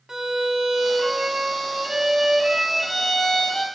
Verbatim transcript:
(no speech)